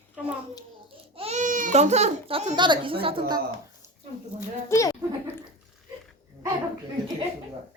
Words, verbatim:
Tamam. Tamam tamam. Satın da gitsin satın da.